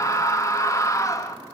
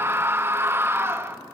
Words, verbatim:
(no speech)